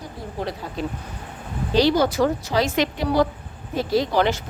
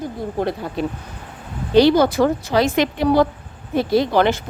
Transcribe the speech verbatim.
দূর করে থাকেন। এই বছর ছয় সেপ্টেম্বর থেকে গণেশ